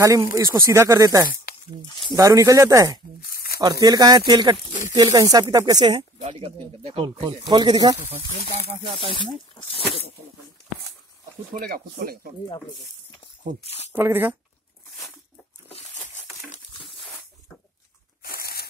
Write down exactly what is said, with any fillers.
खाली इसको सीधा कर देता है, दारू निकल जाता है। और तेल कहाँ है? तेल का तेल का हिसाब किताब कैसे है? गाड़ी का तेल खोल खोल खोल के दिखा। तेल कहाँ से आता है इसमें? खुद खोलेगा, खुद खोलेगा, खोल खोल के दिखा।